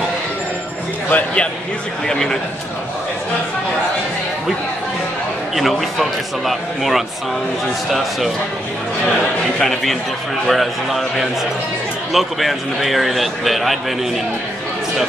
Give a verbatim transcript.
But yeah, musically, I mean, I, we, you know, we focus a lot more on songs and stuff, so uh, and kind of being different. Whereas a lot of bands, local bands in the Bay Area that that I'd been in and stuff,